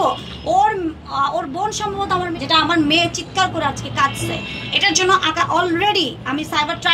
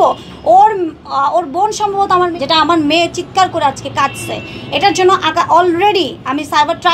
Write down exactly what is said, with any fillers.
ওর ওর বোন সম্ভবত আমার যেটা আমার মেয়ে চিৎকার করে আজকে কাঁদছে, এটার জন্য অলরেডি আমি সাইবার